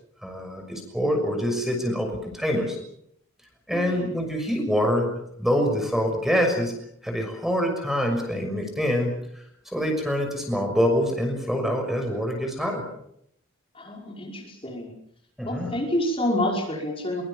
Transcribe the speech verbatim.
uh, gets poured or just sits in open containers. And when you heat water, those dissolved gases have a harder time staying mixed in, so they turn into small bubbles and float out as water gets hotter. Oh, interesting. Well, Mhm. thank you so much for answering